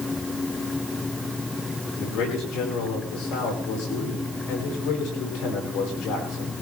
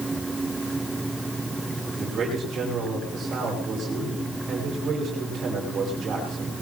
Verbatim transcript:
The greatest general of the South was Lee, and his greatest lieutenant was Jackson.